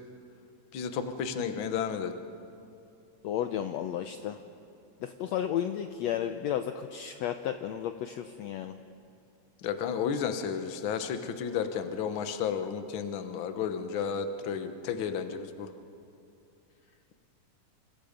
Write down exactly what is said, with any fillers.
biz de topun peşine gitmeye devam edelim. Doğru diyorum vallahi işte. De futbol sadece oyun değil ki yani biraz da kaçış, hayat dertlerinden uzaklaşıyorsun yani. Ya kanka o yüzden seviyoruz işte. Her şey kötü giderken bile o maçlar var. Umut yeniden doğar. Gol olunca attırıyor gibi. Tek eğlencemiz bu.